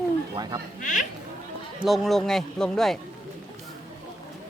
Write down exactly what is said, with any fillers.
ไว้ครับลงลงไงลงด้วย